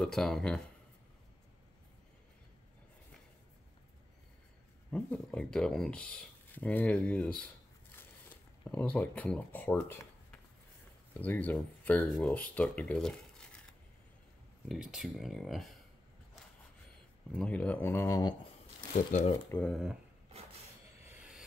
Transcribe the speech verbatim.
the time here. I like that one's, yeah, it is. That one's like coming apart. These are very well stuck together. These two anyway. Lay that one out. Put that up there.